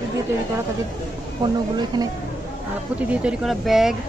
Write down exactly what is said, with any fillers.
দিয়ে তৈরি করা তাদের পণ্যগুলো এখানে পুঁতি দিয়ে তৈরি করা ব্যাগ